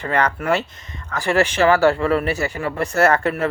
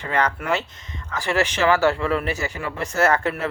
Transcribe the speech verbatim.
প্রথমে আট নয় আশুরের সময় দশ বলে উনিশ একশো নব্বই সালে আকিব